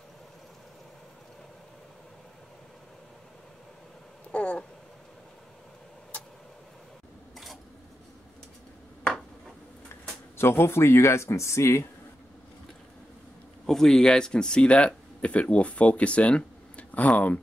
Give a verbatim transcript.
Uh. So hopefully you guys can see. Hopefully you guys can see that, if it will focus in. Um,